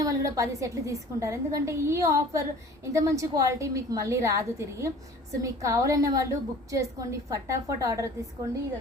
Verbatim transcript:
వాళ్ళు కూడా పది సెట్లు తీసుకుంటారు. ఎందుకంటే ఈ ఆఫర్ ఇంత మంచి క్వాలిటీ మీకు మళ్ళీ రాదు తిరిగి. సో మీకు కావాలనే వాళ్ళు బుక్ చేసుకోండి, ఫటాఫట్ ఆర్డర్ తీసుకోండి.